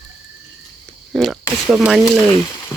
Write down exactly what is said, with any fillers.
ประมาณนี้เลย